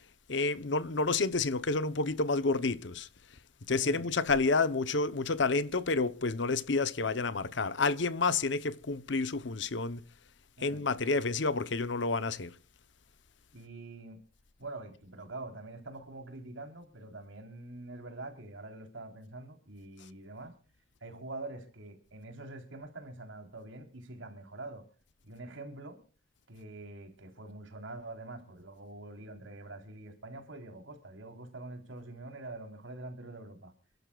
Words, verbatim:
eh, no, no lo sientes, sino que son un poquito más gorditos. Entonces tienen mucha calidad, mucho, mucho talento, pero pues no les pidas que vayan a marcar. Alguien más tiene que cumplir su función en materia defensiva porque ellos no lo van a hacer. Y bueno, pero claro, también estamos como criticando, pero también es verdad que ahora lo estaba pensando y demás, hay jugadores que en esos esquemas también se han adaptado bien y sí que han mejorado. Y un ejemplo que, que fue muy sonado además, porque luego hubo lío entre Brasil y España, fue Diego Costa. Diego Costa con el Cholo Simeone era de los mejores delanteros de Europa.